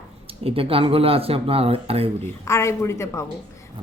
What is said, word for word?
এটা কানগোলা আছে আপনার আড়াই বুড়ি আড়াই বুড়িতে পাবো।